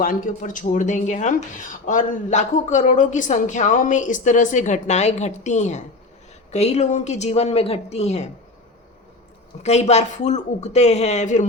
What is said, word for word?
भगवान के ऊपर छोड़ देंगे हम। और लाखों करोड़ों की संख्याओं में इस तरह से घटनाएं घटती हैं, कई लोगों के जीवन में घटती हैं। कई बार फूल उगते हैं, फिर